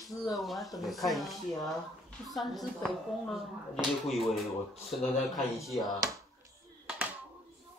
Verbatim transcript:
只啊，我还等一下。看一下啊。三只北风了。今天会以为我趁他在看一下啊。